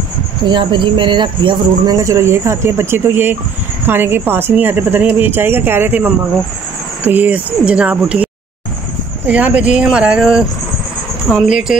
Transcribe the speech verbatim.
तो यहाँ पे जी मैंने रख दिया फ्रूट, मैंने चलो ये खाते हैं। बच्चे तो ये खाने के पास ही नहीं आते, पता नहीं अभी ये चाय का कह रहे थे मम्मा को, तो ये जनाब उठ गए। तो यहाँ पे जी हमारा ऑमलेट